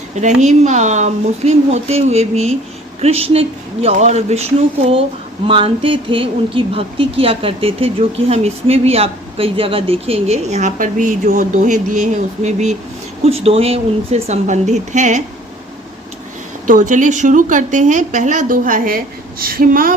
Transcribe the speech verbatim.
रहीम मुस्लिम होते हुए भी कृष्ण और विष्णु को मानते थे, उनकी भक्ति किया करते थे, जो कि हम इसमें भी आप कई जगह देखेंगे। यहाँ पर भी जो दोहें दिए हैं उसमें भी कुछ दोहें उनसे संबंधित हैं। तो चलिए शुरू करते हैं। पहला दोहा है, क्षमा